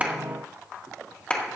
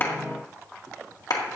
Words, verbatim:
(no speech)